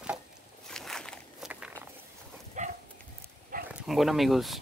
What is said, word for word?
Bueno amigos,